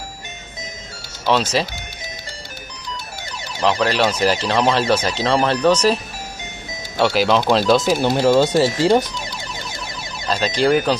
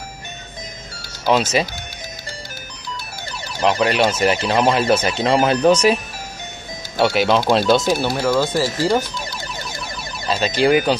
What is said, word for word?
once. Vamos por el once, de aquí nos vamos al doce, aquí nos vamos al doce. Ok, vamos con el doce, número doce de tiros. Hasta aquí voy con